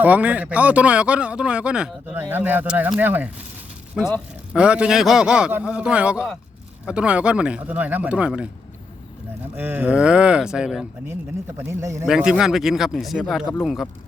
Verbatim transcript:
ของนี่เอาตัวหน่อยเอาก้อนเอาตัวหน่อยเอาก้อนน่ะตัวหน่อยน้ำแนวตัวหน่อยน้ำแนวไงเออตัวใหญ่พ่อพ่อเอาตัวหน่อยเอาเอาตัวหน่อยเอาก้อนมาเนี่ยเอาตัวหน่อยน้ำตัวหน่อยมาเนี่ยตัวหน่อยน้ำเออเออใส่แบ่งปนินปนินแต่ปนินเลยแบ่งทีมงานไปกินครับนี่เสียบอาร์ตกับลุงครับ